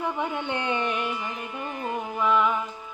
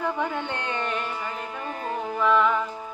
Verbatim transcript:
ಬರಲೇ ನಡೆದವ್ವ